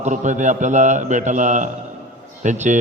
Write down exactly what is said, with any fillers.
रुपये ते आपल्याला भेटायला त्यांचे